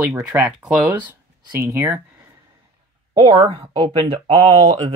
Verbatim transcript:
retract close, seen here, or opened all of the